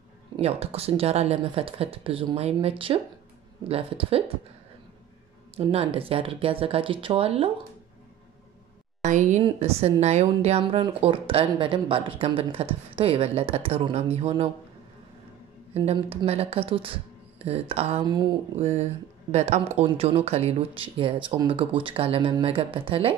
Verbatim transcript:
ያው ትኩስ እንጀራ ለመፈትፈት ብዙም አይመችም ለፍትፍት እና እንደዚህ አድርጌ ያዘጋጅቸዋለሁ አይን ስናየው እንዲያምረን ቆርጠን በደንብ አድርገን ብንፈተፍተው የበለጠ ጥሩ ነው የሚሆነው እንደምትመለከቱት ጣዕሙ በጣም ቆንጆ ነው ከሌሎች የጾም ምግቦች ጋር ለመመገብ በተለይ